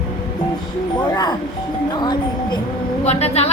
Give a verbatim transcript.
বড়া নামাজ দিতে